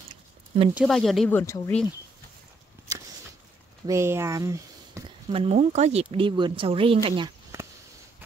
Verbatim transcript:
Mình chưa bao giờ đi vườn sầu riêng. Về à, mình muốn có dịp đi vườn sầu riêng cả nhà.